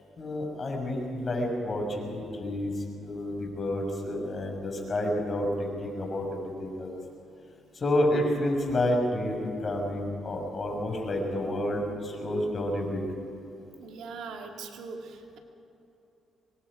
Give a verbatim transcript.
Uh, I mean, like watching trees, uh, the birds, uh, and the sky without thinking about everything else. So it feels like really calming, al- almost like the world slows down a bit. Yeah, it's true.